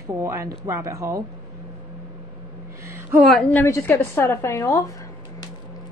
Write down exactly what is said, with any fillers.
for and rabbit hole. Alright, let me just get the cellophane off.